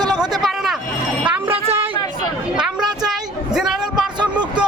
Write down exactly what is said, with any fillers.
হতে পারে না। আমরা চাই আমরা চাই জেনারেল পার্সন মুক্ত।